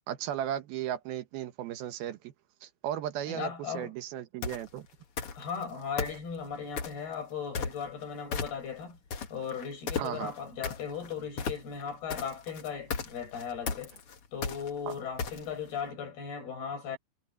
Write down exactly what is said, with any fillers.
अच्छा लगा कि आपने इतनी इन्फॉर्मेशन शेयर की। और बताइए नहीं अगर आप कुछ आप एडिशनल चीजें हैं तो। हाँ हाँ, एडिशनल हमारे यहाँ पे है। आप हरिद्वार का तो मैंने आपको बता दिया था। और ऋषिकेश हाँ अगर हाँ। आप आप जाते हो तो ऋषिकेश में आपका राफ्टिंग का एक रहता है अलग से। तो वो राफ्टिंग का जो चार्ज करते हैं वहाँ शायद